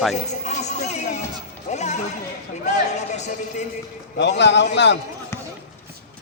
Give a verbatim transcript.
Ay. Hawak lang, hawak lang.